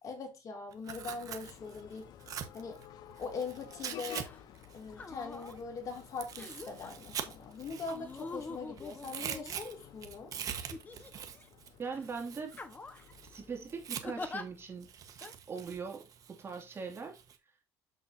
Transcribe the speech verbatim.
evet ya bunları ben de yaşıyorum deyip hani o empatiyle kendini böyle daha farklı hisseder mesela. Bunu görmek çok hoşuma gidiyor. Sen de yaşıyor musun bunu? Yani bende spesifik birkaç film için oluyor bu tarz şeyler.